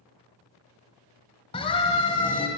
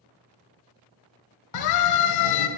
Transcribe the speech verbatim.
(no speech)